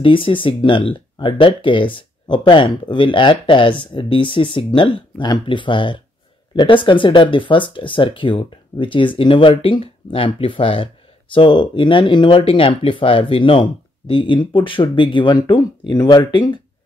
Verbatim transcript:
D C signal. At that case, op-amp will act as D C signal amplifier. Let us consider the first circuit, which is inverting amplifier. So in an inverting amplifier, we know the input should be given to inverting